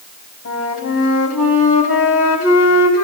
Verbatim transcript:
(no speech)